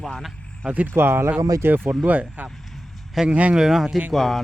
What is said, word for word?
กว่านะอาทิตย์กว่าแล้วก็ไม่เจอฝนด้วยครับแห้งๆเลยนะอาทิตย์กว่า